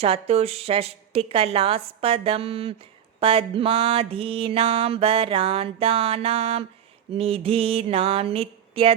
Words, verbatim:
చతుషష్ఠికలాస్పదం పద్మాధీనాం వరాంతానాం నిధీనాం నిత్యదాం